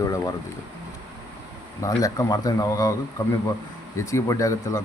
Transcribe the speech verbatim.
ಒಳ್ಳೆ ವಾರದಿದೆ ನಾನು ಲೆಕ್ಕ ಮಾಡ್ತಾಯಿದ್ದೀನಿ ಅವಾಗವಾಗ ಕಮ್ಮಿ ಬ ಹೆಚ್ಚಿಗೆ ಬಡ್ಡಿ ಆಗುತ್ತಲ್ಲ